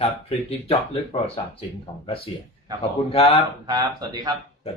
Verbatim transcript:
ครับคลิปที่เจาะลึกประวัติศาสตร์ศิลป์ของรัสเซียขอบคุณครับครับสวัสดีครับ